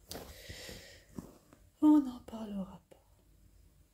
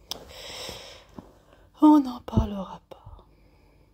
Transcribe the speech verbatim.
On n'en parlera pas.